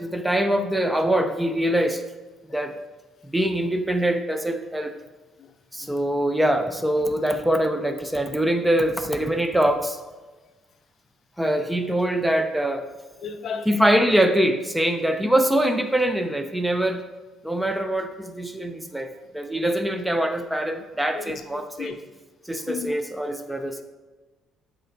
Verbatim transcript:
At the time of the award, he realized that being independent doesn't help. So yeah, so that's what I would like to say. And during the ceremony talks, uh, he told that uh, he finally agreed, saying that he was so independent in life. He never, no matter what his decision in his life, does he doesn't even care what his parents, dad says, mom says, sister says, or his brothers.